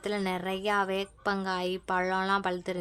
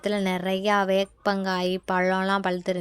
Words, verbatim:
இதுல நிறைய வேப்பங்காய் பழம்லாம் பழுத்திருக்கு.